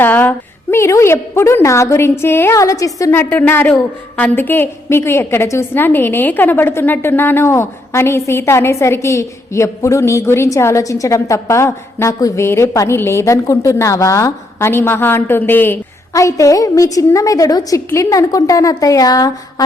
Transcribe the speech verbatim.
మీరు ఎప్పుడు నా గురించే ఆలోచిస్తున్నట్టున్నారు, అందుకే మీకు ఎక్కడ చూసినా నేనే కనబడుతున్నట్టున్నాను అని సీత అనేసరికి, ఎప్పుడు నీ గురించి ఆలోచించడం తప్ప నాకు వేరే పని లేదనుకుంటున్నావా అని మహా అంటుంది. అయితే మీ చిన్న మెదడు చిట్లింది అనుకుంటాను అత్తయ్య.